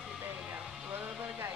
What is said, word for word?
There you go. A little bit of guidance.